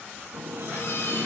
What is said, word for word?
(no speech)